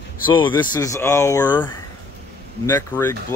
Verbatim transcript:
So this is our neck rig